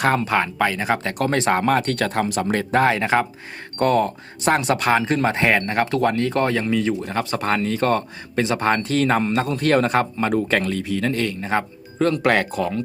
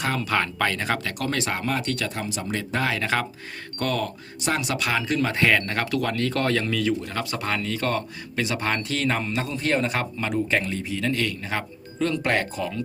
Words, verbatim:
ข้ามผ่านไปนะครับแต่ก็ไม่สามารถที่จะทำสำเร็จได้นะครับก็สร้างสะพานขึ้นมาแทนนะครับทุกวันนี้ก็ยังมีอยู่นะครับสะพานนี้ก็เป็นสะพานที่นำนักท่องเที่ยวนะครับมาดูแก่งลีผีนั่นเองนะครับเรื่องแปลกของ